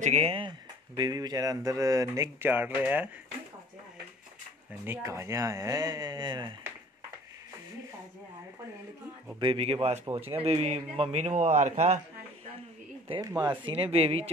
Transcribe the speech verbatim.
गए हैं बेबी बेचारा अंदर निक चाड़ रहा है। निक कहाँ है? वो बेबी के पास पहुंच गया। बेबी मम्मी ने वो आरखा ते मासी ने बेबी